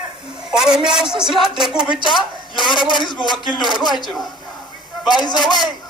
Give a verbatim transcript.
ኦሮሚያ ውስጥ ስላደጉ ብቻ የኦሮሞ ህዝብ ወኪል ሊሆኑ አይችሉም። ባይዘወይ